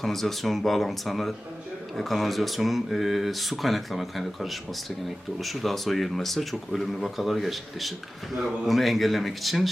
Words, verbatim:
Kanalizasyon bağlantılarına, kanalizasyonun e, su kaynaklarına karışması genellikle oluşur. Daha sonra yayılması çok ölümlü vakaları gerçekleşir. Bunu engellemek için